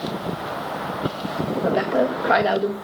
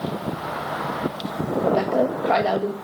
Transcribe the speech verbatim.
Rebecca cried out in